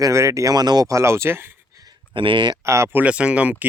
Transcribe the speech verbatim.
variety એમાં નવો ફાલાવ છે અને આ ફૂલે સંગમ